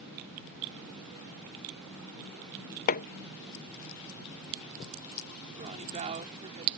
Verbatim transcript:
Right, out.